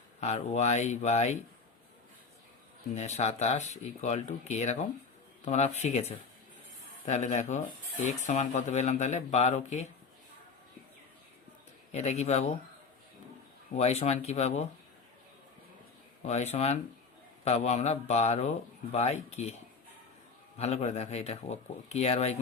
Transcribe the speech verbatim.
R Y by সাতাশ equal to কে, এরকম তোমরা শিখেছো। তাহলে দেখো এক্স সমান কত পেলাম, তাহলে বারো কে। এটা কি পাবো, ওয়াই সমান কি পাবো, ওয়াই সমান পাবো আমরা বারো বাই কে। ভালো করে দেখো এটা কে আর ওয়াই